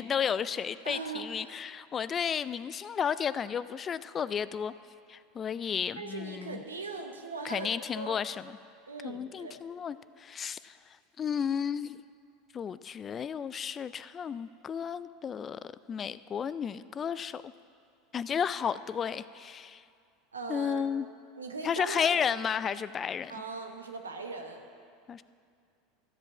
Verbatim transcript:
都有谁被提名。我对明星了解感觉不是特别多，所以嗯，但是你肯定听过肯定听过是吗？肯嗯，定听过的。嗯，主角又是唱歌的美国女歌手，感觉有好多哎。呃，嗯，她是你可以告诉黑人吗？还是白人？啊，他是个白人。她是